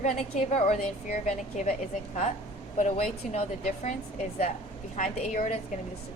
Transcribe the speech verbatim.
vena cava or the inferior vena cava isn't cut, but a way to know the difference is that behind the aorta is going to be the